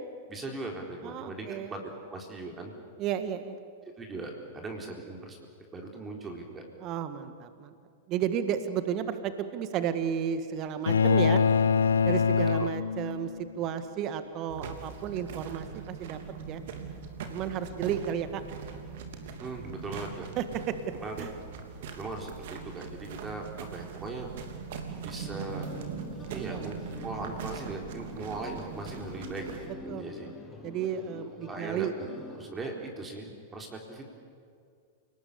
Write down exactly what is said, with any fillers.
Bisa juga Kak, gitu, Oh, dibanding oke. tempat informasi juga kan. Iya iya. Itu juga kadang bisa bikin perspektif baru tuh muncul gitu Kak. Oh, mantap mantap. Ya jadi de sebetulnya perspektif itu bisa dari segala macam ya, dari segala Betul. macam situasi atau apa pun informasi pasti dapet ya, cuman harus jeli kali ya Kak? Mmm, betul banget Kak. Memang memang harus seperti itu Kak, jadi kita, apa ya, pokoknya bisa iya, mengolah informasi dengan mengolah informasi dengan lebih baik, Betul iya sih. betul. Jadi, eee, Supaya digali nggak gitu. sebenarnya itu sih, perspektif it